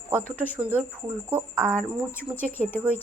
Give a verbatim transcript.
কতটা সুন্দর ফুলকো আর মুচমুচে খেতে হয়েছে।